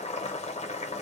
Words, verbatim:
(no speech)